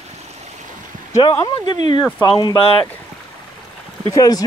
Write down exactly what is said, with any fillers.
Joe, I'm gonna give you your phone back because